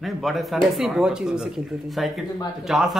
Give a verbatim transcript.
नहीं बड़े सारे बहुत चीजों से खेलते थे साइकिल चार